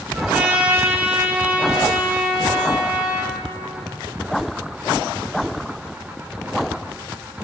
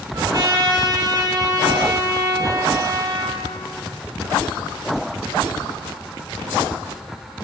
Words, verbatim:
(no speech)